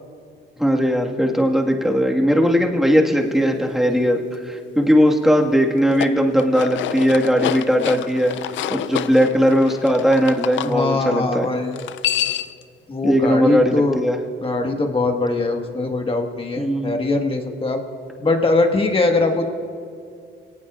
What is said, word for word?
अरे यार फिर तो मतलब दिक्कत हो जाएगी मेरे को, लेकिन वही अच्छी लगती है हैरियर, क्योंकि वो उसका देखने में भी एकदम दमदार लगती है, गाड़ी भी टाटा की है। और जो ब्लैक कलर में उसका आता है ना डिजाइन, बहुत हाँ अच्छा हाँ लगता है। भाई, वो एक नंबर गाड़ी गाड़ी तो लगती है। गाड़ी तो बहुत बढ़िया है, उसमें तो कोई डाउट नहीं है, हम्म। हैरियर ले सकते हो आप। बट अगर ठीक है, अगर आपको